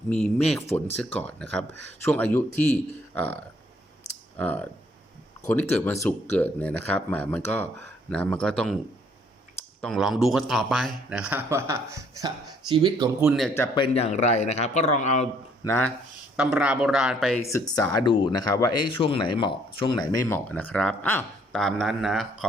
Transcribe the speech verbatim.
มีเมฆฝนเสียก่อนนะครับช่วงอายุที่คนที่เกิดวันศุกร์เกิดเนี่ยนะครับมามันก็นะมันก็ต้องต้องลองดูกันต่อไปนะครับว่าชีวิตของคุณเนี่ยจะเป็นอย่างไรนะครับก็ลองเอานะตำราโบราณไปศึกษาดูนะครับว่าเอ๊ะช่วงไหนเหมาะช่วงไหนไม่เหมาะนะครับอ้าวตามนั้นนะ